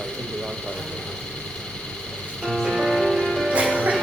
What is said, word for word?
Hindi lang tayo.